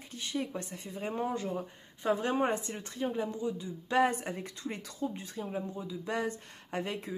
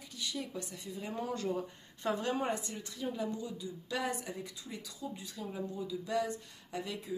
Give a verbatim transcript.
cliché quoi, ça fait vraiment genre, enfin vraiment là c'est le triangle amoureux de base avec tous les tropes du triangle amoureux de base, avec euh,